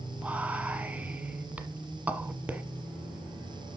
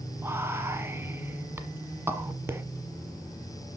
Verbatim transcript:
wide open.